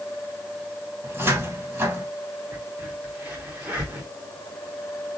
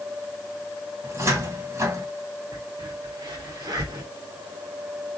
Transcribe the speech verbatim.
(no speech)